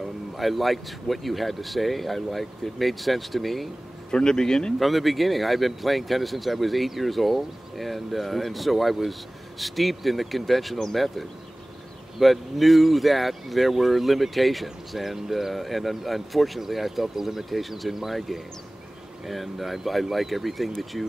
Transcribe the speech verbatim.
Um, I liked what you had to say. I liked it. Made sense to me. From the beginning? From the beginning. I've been playing tennis since I was eight years old, and uh, and so I was steeped in the conventional method, but knew that there were limitations, and uh, and un unfortunately I felt the limitations in my game, and I, I like everything that you